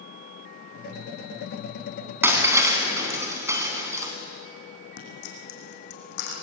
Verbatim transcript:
(no speech)